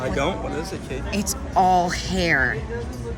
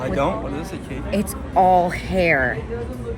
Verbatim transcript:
I don't. What is it, Kate? It's all hair.